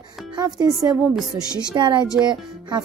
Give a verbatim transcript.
هفته سوم بیست و شش درجه،